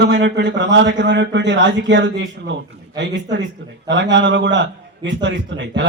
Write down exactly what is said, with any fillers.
ప్రమాదకరమైనటువంటి రాజకీయాలు దేశంలో ఉంటున్నాయి, అవి విస్తరిస్తున్నాయి. తెలంగాణలో కూడా విస్తరిస్తున్నాయి.